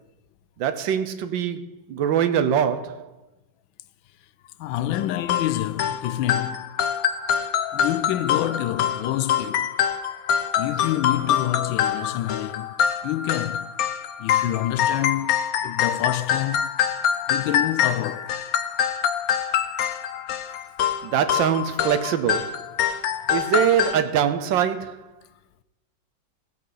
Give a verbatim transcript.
That seems to be growing a lot. Online dining is a definitely. You can go at your own speed. If you need to watch a lesson again, you can. If you understand it the first time, you can move forward. That sounds flexible. Is there a downside?